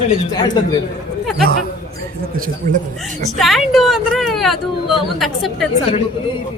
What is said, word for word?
Stand ಅಂದ್ರೆ ಅದು ಒಂದು ಅಕ್ಸೆಪ್ಟೆನ್ಸ್ ಆಗಿರ್ಬೋದು.